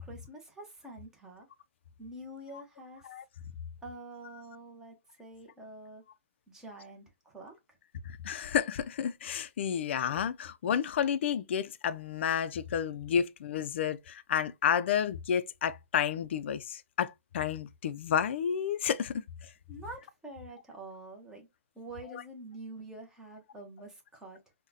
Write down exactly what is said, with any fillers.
Christmas has Santa, New Year has, uh, let's say, a giant clock. Yeah, one holiday gets a magical gift visit and other gets a time device. A time device? Not fair at all. Like, why doesn't New Year have a mascot?